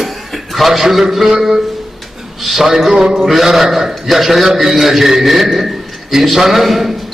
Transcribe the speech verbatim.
karşılıklı saygı duyarak yaşayabileceğini, insanın